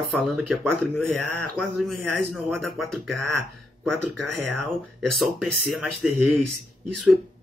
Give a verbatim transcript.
falando que é quatro mil reais, quatro mil reais não roda quatro K, quatro K real é só o P C Master Race. Isso é